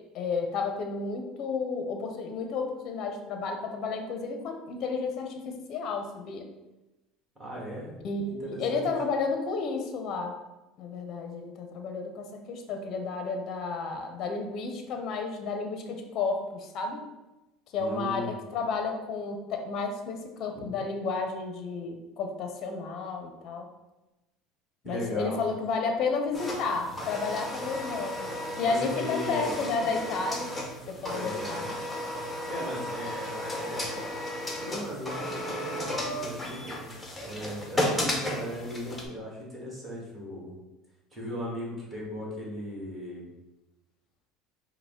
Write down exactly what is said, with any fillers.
Estava tendo muito oportun, muita oportunidade de trabalho para trabalhar, inclusive, com inteligência artificial, sabia? Ah, é? E ele está Interessante. trabalhando com isso lá, na verdade. Ele está trabalhando com essa questão, que ele é da área da, da linguística, mas da linguística de corpos, sabe? Que é uma área que Hum, trabalha com te- mais nesse campo da linguagem de computacional e tal. que Mas ele falou que legal. vale a pena visitar, trabalhar com remoto. E ali Você fica perto, né, da Itália. Você pode visitar. É, mas é, é, é relativamente perto daqui. É, eu acho, é, eu acho interessante. O, tive um amigo que pegou aquele